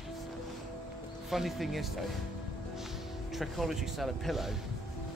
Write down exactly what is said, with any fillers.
Funny thing is though, Trichology sell a pillow